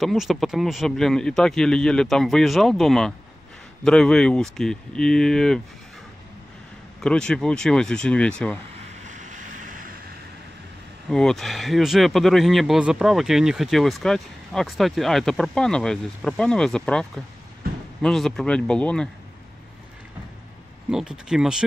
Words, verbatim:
Потому что, потому что, блин, и так еле-еле там выезжал дома, драйвей узкий, и, короче, получилось очень весело. Вот, и уже по дороге не было заправок, я не хотел искать. А, кстати, а, это пропановая здесь, пропановая заправка. Можно заправлять баллоны. Ну, тут такие машины.